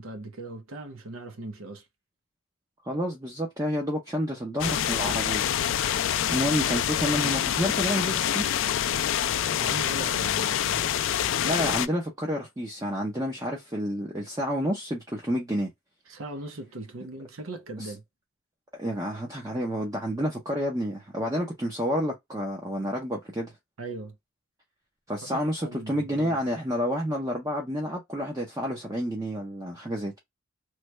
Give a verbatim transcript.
قد كده وبتاع مش هنعرف نمشي اصلا. خلاص بالظبط، هي يا دوبك شنطة الظهر في العربية. المهم كان في كمان موقف نركب يعني بس فيه. لا لا، عندنا في القرية رخيص، يعني عندنا مش عارف ال- الساعة ونص ب تلتمية جنيه. ساعة ونص ب تلتمية جنيه؟ شكلك بس كداب. يعني هضحك عليك، ما هو ده عندنا في القرية يا ابني، وبعدين أنا كنت مصور لك آه، وأنا راكبة قبل كده. ايوه. فالساعة ونص ب تلتمية جنيه، يعني احنا لو احنا الأربعة بنلعب كل واحد هيدفع له سبعين جنيه ولا حاجة زي كده.